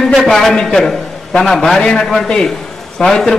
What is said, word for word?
ప్రారంభించాడు. తన భార్య అయినటువంటి సావిత్రి